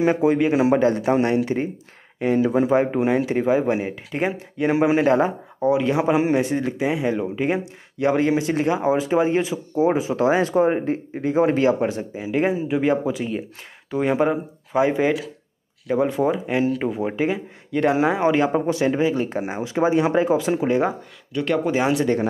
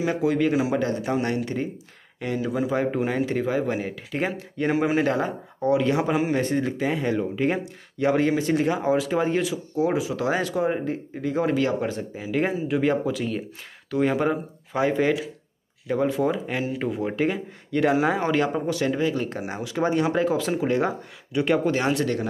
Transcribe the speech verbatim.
मैं कोई भी एक नंबर डाल देता हूँ nine three and one five to nine three five one eight, ठीक है। ये नंबर मैंने डाला और यहाँ पर हम मैसेज लिखते हैं हेलो, ठीक है। यहाँ पर ये मैसेज लिखा और उसके बाद ये जो कोड होता है इसको रिकवर भी आप कर सकते हैं, ठीक है, जो भी आपको चाहिए। तो यहाँ पर five eight double four and to four, ठीक है, ये डालना है और यहाँ पर आपको सेंड पे क्लिक करना है। उसके बाद यहाँ पर एक ऑप्शन खुलेगा जो कि आपको ध्यान से देखना है।